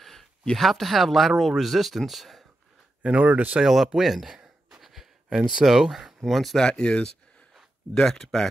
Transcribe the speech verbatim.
you have to have lateral resistance in order to sail upwind. And so once that is decked back